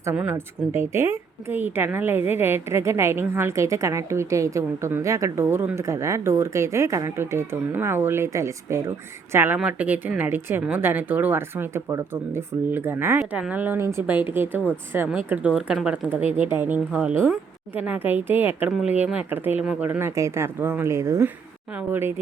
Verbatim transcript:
వస్తాము నడుచుకుంటూ అయితే. ఇంకా ఈ టనల్ అయితే డైరెక్ట్గా డైనింగ్ హాల్కి అయితే కనెక్టివిటీ అయితే ఉంటుంది. అక్కడ డోర్ ఉంది కదా, డోర్కి అయితే కనెక్టివిటీ అయితే ఉంది. మా ఊళ్ళో అయితే అలసిపోయారు, చాలా మట్టుకు అయితే నడిచాము. దాని తోడు వర్షం అయితే పడుతుంది ఫుల్గా. టనల్లో నుంచి బయటకు అయితే వచ్చాము. ఇక్కడ డోర్ కనబడుతుంది కదా, ఇదే డైనింగ్ హాల్. ఇంకా నాకైతే ఎక్కడ ములిగేమో ఎక్కడ తేలేమో కూడా నాకైతే అర్థం అవ్వలేదు. మా ఊడైతే